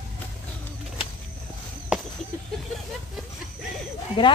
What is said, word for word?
Gracias.